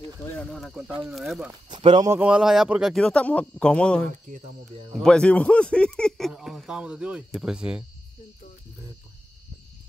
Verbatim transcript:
Todavía no nos han contado una vez, va. Pero vamos a acomodarlos allá porque aquí no estamos cómodos. Aquí estamos bien, ¿no? Pues sí, vos sí. ¿A dónde estábamos desde hoy? Sí, pues sí. Entonces.